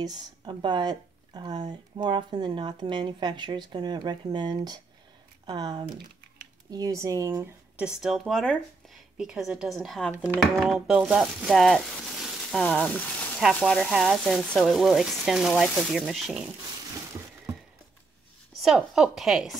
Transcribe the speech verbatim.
but uh, more often than not, the manufacturer is going to recommend um, using distilled water because it doesn't have the mineral buildup that um, tap water has, and so it will extend the life of your machine. So, okay,